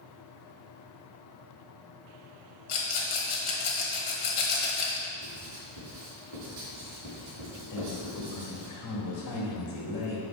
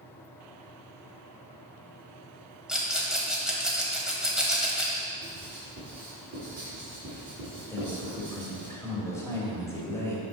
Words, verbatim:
There was a quick comment beside him as he lay